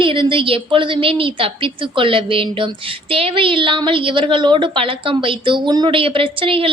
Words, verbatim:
இருந்து எப்பொழுதுமே நீ தப்பித்து கொள்ள வேண்டும். தேவையில்லாமல் இவர்களோடு பழக்கம் வைத்து உன்னுடைய பிரச்சனைகளை